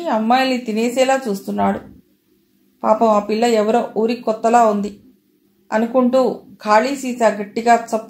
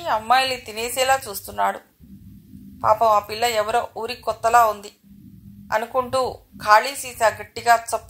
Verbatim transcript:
ఈ అమ్మాయిని తినేసేలా చూస్తున్నాడు. పాపం ఆ పిల్ల ఎవరో ఊరికి కొత్తలా ఉంది అనుకుంటూ ఖాళీ సీసా గట్టిగా చప్పున